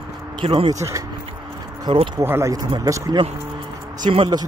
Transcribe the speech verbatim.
ኪሎ ሜትር ከሮጥ በኋላ እየተመለስኩኝ ነው ሲመለሱ